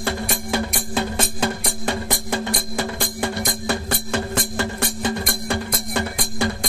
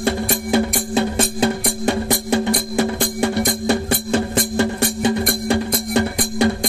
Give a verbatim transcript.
(no speech)